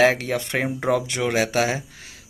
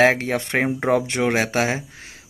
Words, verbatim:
tag या frame drop जो रहता है